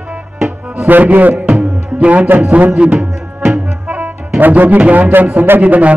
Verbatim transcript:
स्वर्गीय ज्ञानचंद सोन जी और जो कि ज्ञानचंद संगा जी के नाम